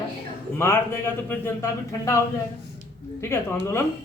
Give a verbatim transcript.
मार देगा तो फिर जनता भी ठंडा हो जाएगा। ठीक है, तो आंदोलन